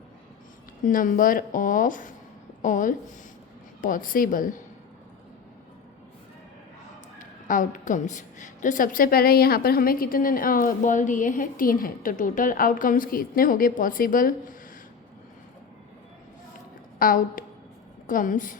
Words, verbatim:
number of all possible outcomes. तो सबसे पहले यहाँ पर हमें कितने बॉल दिए हैं, तीन है, तो टोटल आउटकम्स कितने हो गए, पॉसिबल आउटकम्स